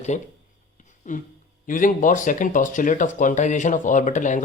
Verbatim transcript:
Okay. Mm. Using Bohr's second postulate of quantization of orbital angle